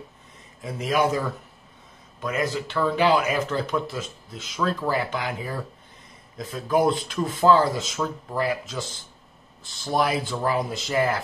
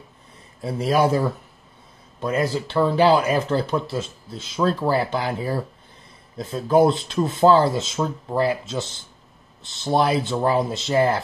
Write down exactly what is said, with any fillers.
and the other. But as it turned out, after I put the, the shrink wrap on here, if it goes too far, the shrink wrap just slides around the shaft.